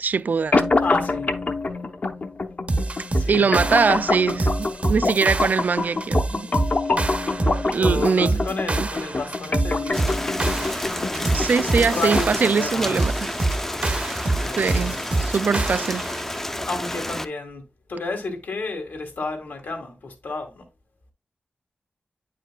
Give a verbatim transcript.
Shippuden. Ah, sí. Y lo mata así, ni siquiera con el Mangekyo. Ni... Con el, con el bastón ese. Sí, sí, así, facilísimo le mata. Sí, súper fácil. Aunque también toca decir que él estaba en una cama, postrado, ¿no?